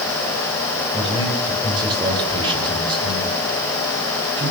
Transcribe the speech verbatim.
But like the Princess Lost patience in this time.